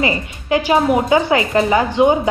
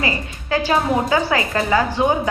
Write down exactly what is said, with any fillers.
त्याच्या मोटरसायकलला जोरदार